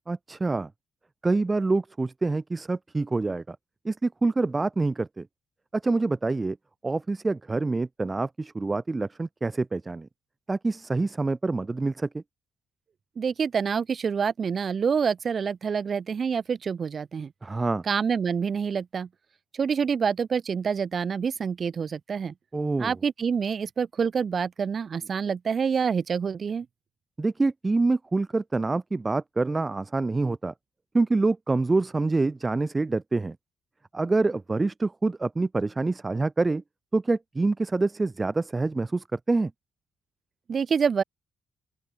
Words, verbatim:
अच्छा, कई बार लोग सोचते हैं कि सब ठीक हो जाएगा, इसलिए खुलकर बात नहीं करते। अच्छा मुझे बताइए, ऑफिस या घर में तनाव की शुरुआती लक्षण कैसे पहचानें, ताकि सही समय पर मदद मिल सके? देखिए, तनाव की शुरुआत में ना लोग अक्सर अलग-थलग रहते हैं या फिर चुप हो जाते हैं। हाँ, काम में मन भी नहीं लगता। छोटी-छोटी बातों पर चिंता जताना भी संकेत हो सकता है। ओह! आपकी टीम में इस पर खुलकर बात करना आसान लगता है या हिचक होती है? देखिए टीम में खुलकर तनाव की बात करना आसान नहीं होता, क्योंकि लोग कमज़ोर समझे जाने से डरते हैं। अगर वरिष्ठ खुद अपनी परेशानी साझा करे, तो क्या टीम के सदस्य ज़्यादा सहज महसूस करते हैं? देखिए, जब